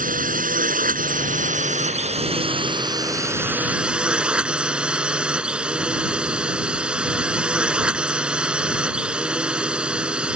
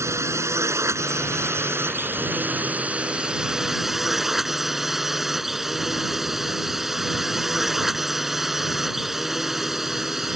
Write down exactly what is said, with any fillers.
(no speech)